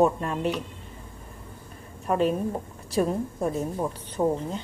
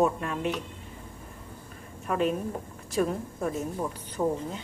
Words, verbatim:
bột làm mịn, sau đến trứng, rồi đến bột sồi nhé.